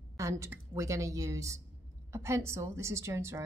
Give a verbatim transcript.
and we're going to use a pencil. This is Jones Road.